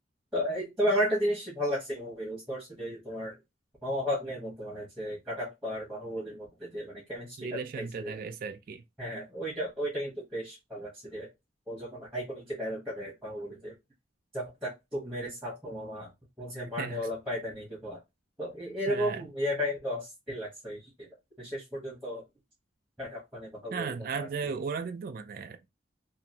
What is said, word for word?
তো এই তবে আমার একটা জিনিস ভালো লাগছে এই মুভির, বুঝতে পারছো যে তোমার মামা ভাগ্নের মধ্যে মানে যে কাটাপ্পা আর বাহুবলীর মধ্যে যে মানে কেমিস্ট্রিটা রিলেশনটা দেখাইছে আর কি। হ্যাঁ ওইটা ওইটা কিন্তু বেশ ভালো লাগছে যে ও যখন আইকনিক যে ডায়লগটা দেয় বাহুবলীতে, जब तक तुम मेरे साथ हो मामा मुझे मारने वाला फायदा नहीं जो बात, তো এ- এরকম হ্যাঁ ইয়েটা কিন্তু অস্থির লাগছে ওই ইয়েটা। যে শেষ পর্যন্ত কাটাপ্পা নিয়ে কথা হ্যাঁ বলতে আর যে পারে। ওরা কিন্তু মানে